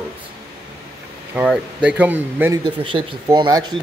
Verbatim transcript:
All right, they come in many different shapes and form. Actually,